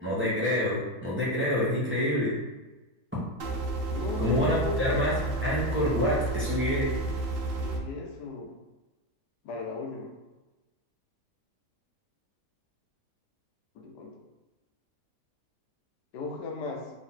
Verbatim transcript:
No te creo, no te creo, es increíble. ¿Cómo van a buscar más Angkor Wat? ¿Eso qué es? ¿Y eso? Vale, la última. No te cuento. ¿Qué buscas más?